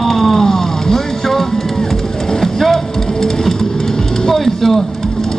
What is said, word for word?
あー、よいしょよっよいしょ。